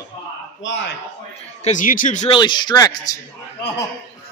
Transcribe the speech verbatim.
Why? Because YouTube's really strict. Oh.